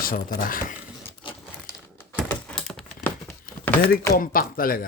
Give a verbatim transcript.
So, tara. Very compact talaga.